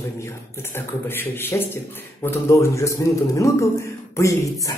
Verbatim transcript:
Мир. Это такое большое счастье. Вот он должен уже с минуты на минуту появиться.